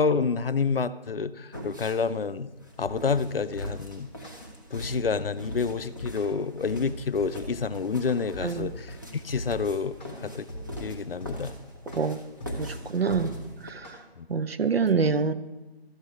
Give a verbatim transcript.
한인마트를 가려면 아부다비까지 한 두 시간 한 이백오십 킬로미터, 이백 킬로미터 이상을 운전해 가서 음. 액치 사러 갔던 기억이 납니다. 어, 그러셨구나. 어, 신기하네요.